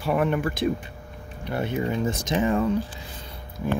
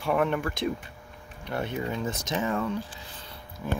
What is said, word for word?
pond number two uh, here in this town. And